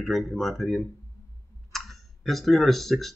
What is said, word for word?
drink, in my opinion. It's three hundred six